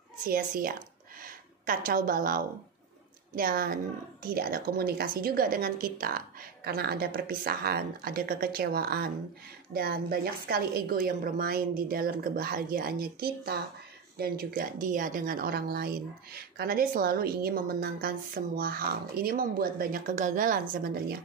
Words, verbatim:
sia-sia, kacau balau, dan tidak ada komunikasi juga dengan kita karena ada perpisahan, ada kekecewaan, dan banyak sekali ego yang bermain di dalam kebahagiaannya kita dan juga dia dengan orang lain, karena dia selalu ingin memenangkan semua hal. Ini membuat banyak kegagalan sebenarnya.